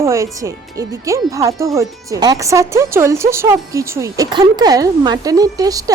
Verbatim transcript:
হয়েছে, এদিকে ভাতও হচ্ছে, একসাথে চলছে সবকিছুই। এখানকার মাটনের টেস্টটা